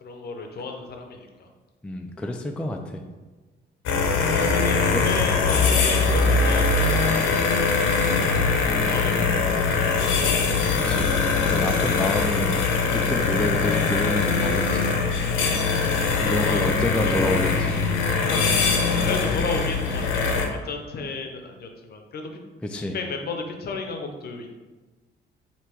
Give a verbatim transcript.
그런 거를 좋아하는 사람이니까. 음, 그랬을 것 같아. 나쁜 마음을 깊은 노래를 계속 들으면 알겠지. 기억이 언젠가 돌아오겠지. 그래도 돌아오긴 완전체는 아니었지만 그래도 그치. 빅뱅 멤버들 피처링한 곡도